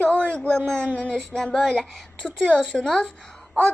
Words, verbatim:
Şu uygulamanın üstüne böyle tutuyorsunuz.